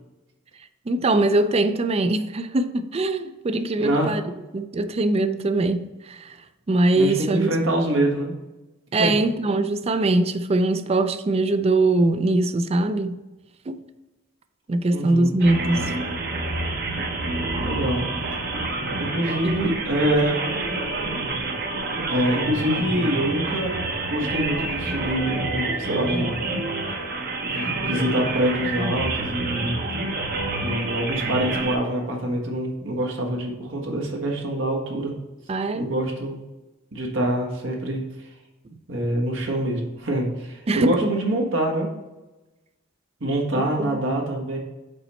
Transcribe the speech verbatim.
Então, mas eu tenho também. Por incrível que pareça, Não, eu tenho medo também. a gente Mas tem que foi um enfrentar os esporte. medos, né? É, É, então, justamente, foi um esporte que me ajudou nisso, sabe? Na questão dos uhum, medos. legal. Inclusive, é, é, inclusive, eu nunca gostei muito de subir, em, sei lá, de, de visitar prédios altos e, e alguns parentes moravam em apartamento, eu não, não gostava de, por conta dessa questão da altura. Ah, Eu é? gosto de estar sempre é, no chão mesmo. Eu gosto muito de montar, né? Montar, nadar também.